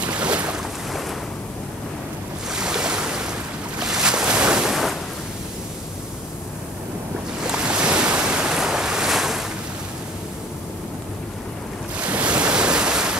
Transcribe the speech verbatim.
(no speech)